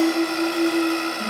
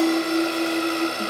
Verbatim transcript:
(no speech)